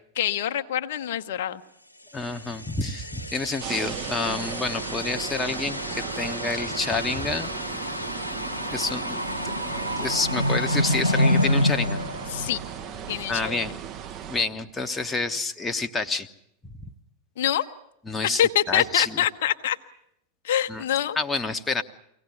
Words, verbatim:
Que yo recuerde, no es dorado. Ajá, tiene sentido. Am, bueno, podría ser alguien que tenga el Sharingan. Es un, es- ¿me puede decir si es alguien que tiene un Sharingan? Sí, tiene un Ah, bien, Sharingan. bien, entonces es, es Itachi. ¿No? No es Itachi. Mm. No. Ah, bueno, espera.